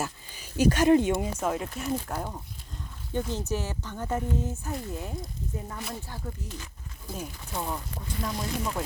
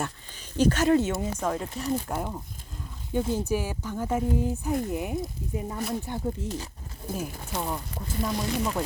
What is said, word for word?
이 칼을 이용해서 이렇게 하니까요. 여기 이제 방아다리 사이에 이제 남은 작업이 네, 저 고추나물 해먹을